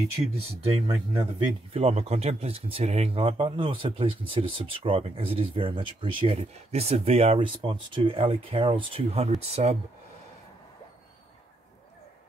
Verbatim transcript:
YouTube, this is Dean making another vid. If you like my content, please consider hitting the like button, and also please consider subscribing, as it is very much appreciated. This is a V R response to Ali Carroll's two hundred sub